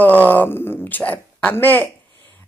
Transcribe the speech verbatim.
cioè, a me